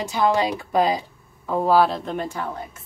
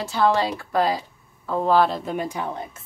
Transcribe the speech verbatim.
metallic, but a lot of the metallics.